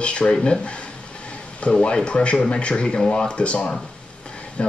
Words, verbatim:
Straighten it, put a light pressure to make sure he can lock this arm. Now